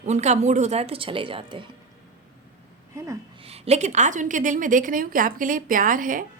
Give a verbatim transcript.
उनका मूड होता है तो चले जाते हैं, है ना। लेकिन आज उनके दिल में देख रही हूँ कि आपके लिए प्यार है